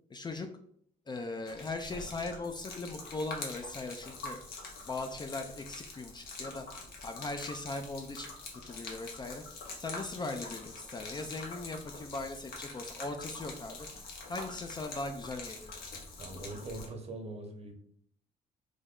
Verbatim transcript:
Çocuk e, her şeye sahip olsa bile mutlu olamıyor vesaire. Çünkü bazı şeyler eksik büyümüş ya da abi her şeye sahip olduğu için kötü büyüyor vesaire. Sen nasıl bir aile büyümek isterdin? Ya zengin ya fakir bir aile seçecek olsa. Ortası yok abi. Hangisinin sana daha güzel geliyor? Yani orta ortası olmaması büyük